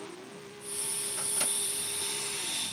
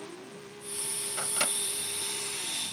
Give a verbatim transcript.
(no speech)